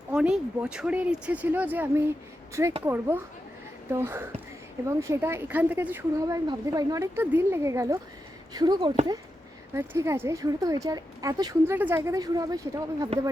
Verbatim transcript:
অনেক বছরের ইচ্ছে ছিল যে আমি ট্রেক করব, তো এবং সেটা এখান থেকে যে শুরু হবে আমি ভাবতে পারিনি। অনেকটা দিন লেগে গেল শুরু করতে, বাট ঠিক আছে, শুরু তো হয়েছে। আর এত সুন্দর একটা জায়গাতে শুরু হবে সেটাও আমি ভাবতে পারি।